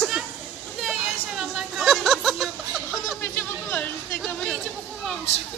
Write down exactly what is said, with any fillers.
Bu da yaşar Allah kahretsin yok. Onun peçe boku var. Instagram'a hiç bokum varmış.